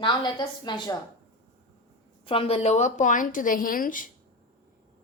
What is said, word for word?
Now let us measure. From the lower point to the hinge,